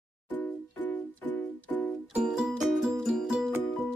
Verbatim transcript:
(no speech)